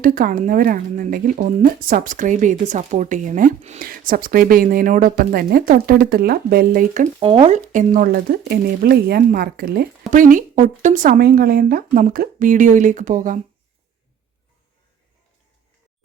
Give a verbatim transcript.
കാണുന്നവരാണെന്നുണ്ടെങ്കിൽ ഒന്ന് സബ്സ്ക്രൈബ് ചെയ്ത് സപ്പോർട്ട് ചെയ്യണേ. സബ്സ്ക്രൈബ് ചെയ്യുന്നതിനോടൊപ്പം തന്നെ തൊട്ടടുത്തുള്ള ബെല്ലൈക്കൺ ഓൾ എന്നുള്ളത് എനേബിൾ ചെയ്യാൻ മറക്കല്ലേ. അപ്പോൾ ഇനി ഒട്ടും സമയം കളയണ്ട, നമുക്ക് വീഡിയോയിലേക്ക് പോകാം.